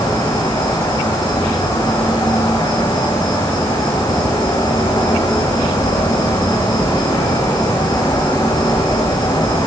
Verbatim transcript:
(no speech)